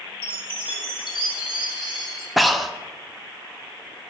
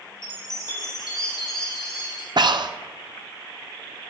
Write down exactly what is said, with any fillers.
(no speech)